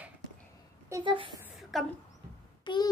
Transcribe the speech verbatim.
is a complete